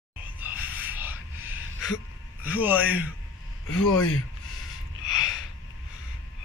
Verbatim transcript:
Who, who are you? Who are you?